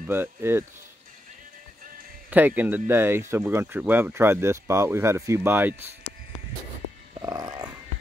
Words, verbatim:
but it's taking the day. So we're going to, we haven't tried this spot. We've had a few bites. Uh,